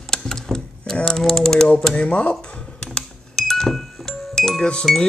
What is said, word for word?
And when we open him up, we'll get some